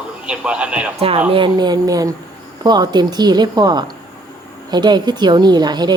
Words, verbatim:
เฮ็ดบ่ทันได้หรอกจ้าแม่นๆๆพ่อเอาเต็มที่เลยพ่อให้ได้คือเที่ยวนี้ล่ะให้ได้